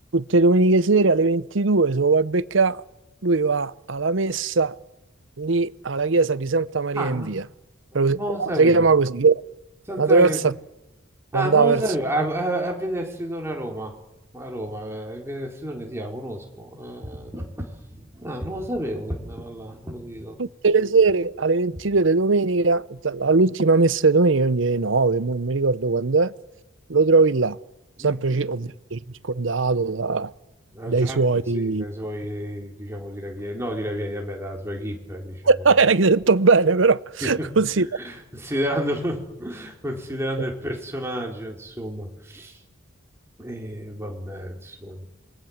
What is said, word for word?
Tutte le domeniche sere alle ventidue, se lo vuoi beccare, lui va alla messa lì alla chiesa di Santa Maria in Ah, via. Proprio non lo si si chiama sapevo. così, che è una Santa Maria. traversa che Ah, andava non lo verso... sapevo. A, a, a Via del Stridone a Roma. A Roma, eh, a Via del Stridone sì, la conosco. Eh, ah, non lo sapevo che andava là, lo dico. Tutte le sere alle ventidue di domenica, all'ultima messa di domenica, quindi alle nove, non mi ricordo quando è, lo trovi là, sempre ci- ovviamente circondato da- dai Ah, sì, suoi... dai suoi, diciamo, tirapiedi. No, tirapiedi, vabbè, dalla sua equip, diciamo. Hai detto bene, però, così. Considerando, considerando il personaggio, insomma. E vabbè, insomma.